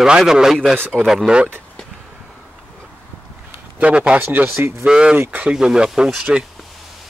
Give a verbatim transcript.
They're either like this or they're not. Double passenger seat, very clean on the upholstery.